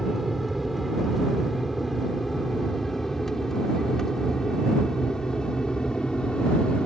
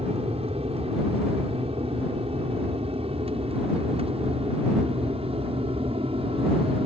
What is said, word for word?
(no speech)